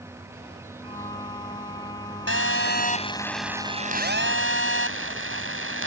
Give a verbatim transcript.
(no speech)